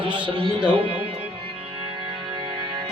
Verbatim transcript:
सन्निधौ